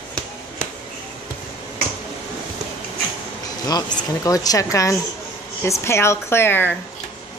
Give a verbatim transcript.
Oh, he's gonna go check on his pal Claire.